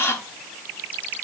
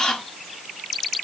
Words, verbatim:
(no speech)